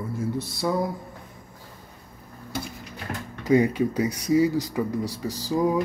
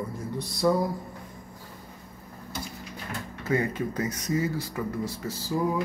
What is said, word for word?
de indução. Tem aqui utensílios para duas pessoas.